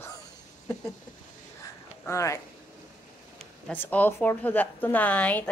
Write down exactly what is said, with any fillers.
Alright. That's all for tonight.